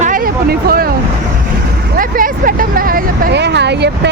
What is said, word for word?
hi చెప్పు నీ phone ఏ face పెట్టంలో hi చెప్పా ఏ హాయ్ చెప్పే